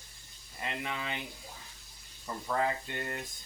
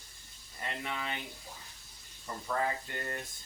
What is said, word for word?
at night from practice.